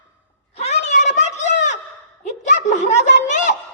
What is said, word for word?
खान यार म्हटलं इतक्यात महाराजांनी